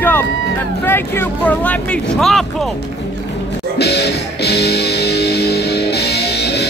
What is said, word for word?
up, and thank you for letting me talk.